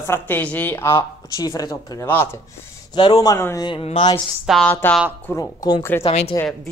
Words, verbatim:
frattesi a cifre troppo elevate. La Roma non è mai stata concretamente